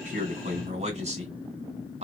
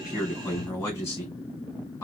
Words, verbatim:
appeared to claim her legacy.